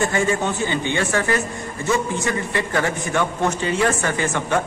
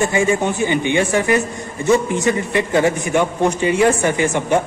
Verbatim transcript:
दिखाई दे कौन सी anterior surface जो पीछे रिफ्लेक्ट कर रहा है, this is the posterior surface of the